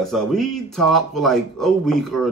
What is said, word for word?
So we talked for like a week or